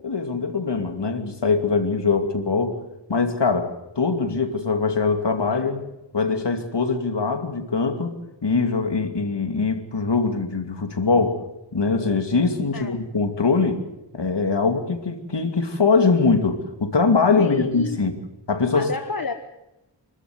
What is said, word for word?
Beleza, não tem problema, né? De sair com os amigos, jogar futebol. Mas, cara, todo dia a pessoa vai chegar do trabalho, vai deixar a esposa de lado, de canto, e, ir jo- e, e, e ir pro jogo de, de, de futebol, né? Ou seja, se isso não tiver um É, controle, é, é algo que, que, que, que foge muito. O trabalho mesmo em sim, si. A pessoa atrapalha.